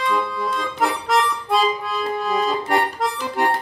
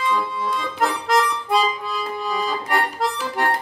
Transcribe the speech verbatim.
(no speech)